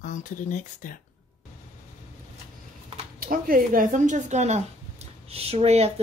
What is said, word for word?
on to the next step. Okay, you guys, I'm just gonna shred